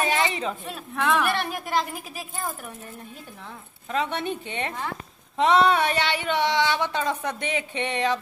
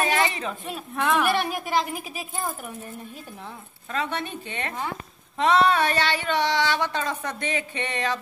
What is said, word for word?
आई रह सुन हां रंग के रागनी के देखे आवत रह नहीं त ना रागनी के हां हां आई रह आवत रह से देखे। अब